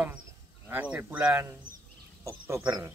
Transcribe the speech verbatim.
akhir bulan Oktober.